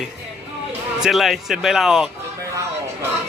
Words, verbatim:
เซ็นอะไรเซ็นใบลาออกเซ็นใบลาออก